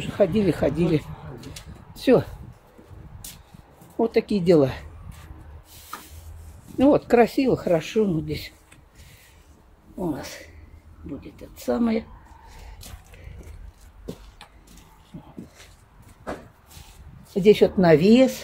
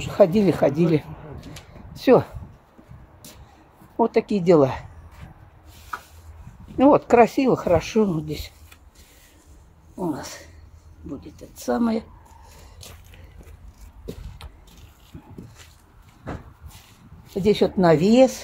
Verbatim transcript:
Ходили, ходили. Все. Вот такие дела. Ну вот, красиво, хорошо. Вот здесь у нас будет это самое. Здесь вот навес.